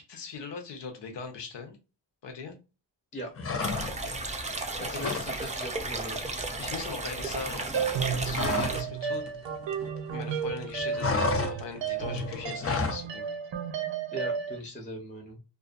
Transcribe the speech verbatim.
Gibt es viele Leute, die dort vegan bestellen? Bei dir? Ja. Also, das ist tatsächlich auch wesentlich. Ich muss auch eigentlich sagen, so leid es mir tut, wenn meine Freundin gesteht, dass sie so ein, die deutsche Küche ist nicht so gut. Ja, bin ich derselben Meinung.